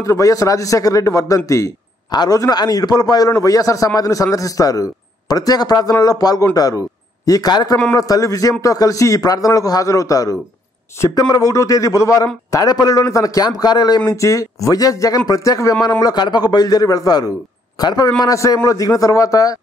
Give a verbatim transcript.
ముఖ్యమంత్రి వైఎస్ రాజశేఖర రెడ్డి వర్ధంతి. ఆ రోజున ఆయన ఇడుపులపాయలోని వైఎస్ఆర్ సమాధిని సందర్శిస్తారు. ప్రత్యేక ప్రార్థనల్లో పాల్గొంటారు. ఈ కార్యక్రమంలో తల్లి విజయంతో కలిసి ఈ ప్రార్థనలకు హాజరవుతారు. సెప్టెంబర్ ఒకటో తేదీ బుధవారం తాడేపల్లిలోని తన క్యాంపు కార్యాలయం నుంచి వైఎస్ జగన్ ప్రత్యేక విమానంలో కడపకు బయలుదేరి వెళ్తారు. కడప విమానాశ్రయంలో దిగిన తర్వాత